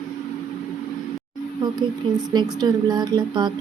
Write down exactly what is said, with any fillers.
Okay friends, next ஒரு விலாகில் பார்க்கலாம்.